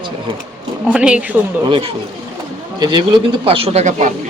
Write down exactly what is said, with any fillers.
অনেক সুন্দর অনেক সুন্দর। এই যেগুলো কিন্তু পাঁচশো টাকা পার পিস।